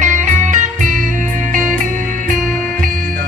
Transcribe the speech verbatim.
(no speech)